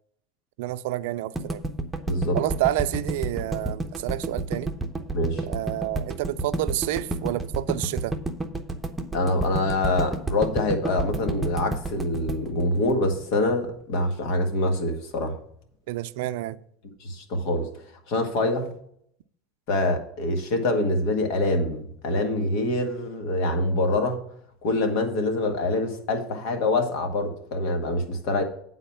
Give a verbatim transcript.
اللي انا اتفرج يعني اكتر يعني. بالظبط. خلاص تعالى يا سيدي، آه، اسالك سؤال تاني. ماشي. آه، انت بتفضل الصيف ولا بتفضل الشتاء؟ انا انا ردي هيبقى مثلا عكس الجمهور، بس انا بعشق حاجه اسمها صيف الصراحه. ايه ده اشمعنى يعني؟ مش الشتا خالص عشان الفايده. فالشتاء بالنسبه لي الام الام غير يعني مبرره. كل لما انزل لازم ابقى لابس الف حاجه واسقع برضه، فاهم يعني؟ ابقى مش مستريح.